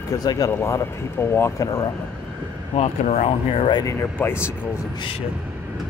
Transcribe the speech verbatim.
because I got a lot of people walking around, walking around here riding their bicycles and shit.